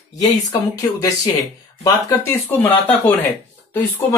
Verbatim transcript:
ये इसका मुख्य उद्देश्य है। बात करते हैं इसको मनाता कौन है, तो इसको